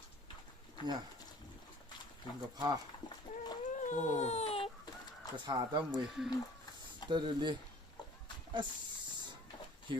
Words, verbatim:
เนี่ยกินกับผ้าโอ้กระชาตั้มมือเตอร์ดูดิเอสหิ